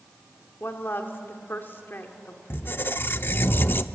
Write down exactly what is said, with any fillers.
One loves the first strength of